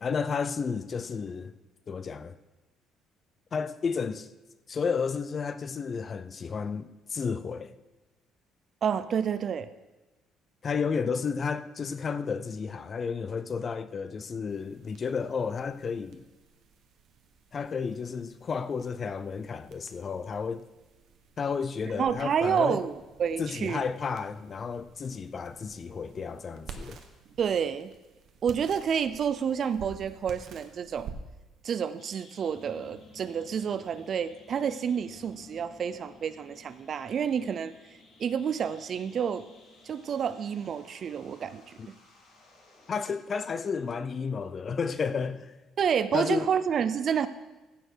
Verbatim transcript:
啊，那它是就是怎么讲？他一整所有都是，就是他就是很喜欢自毁，哦，对对对，他永远都是他就是看不得自己好，他永远会做到一个就是你觉得哦，他可以他可以就是跨过这条门槛的时候，他会他会觉得然后他他反而又回自己害去。怕，然后自己把自己毁掉这样子。对，我觉得可以做出像 BoJack Horseman 这种这种制作的整个制作团队，他的心理素质要非常非常的强大，因为你可能一个不小心就就做到 emo 去了，我感觉。他是他才是蛮 emo 的，我觉得对，BoJack 他是 Horseman 是真的